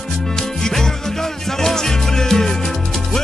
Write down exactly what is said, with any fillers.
Y venga con todo el sabor.